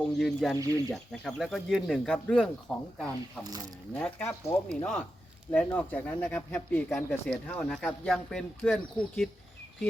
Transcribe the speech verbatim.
คงยืนยันยืนหยัดนะครับแล้วก็ยืนหนึ่งครับเรื่องของการทำนานะครับผมนี่เนาะและนอกจากนั้นนะครับแฮปปี้การเกษตรเท่านะครับยังเป็นเพื่อนคู่คิดพี่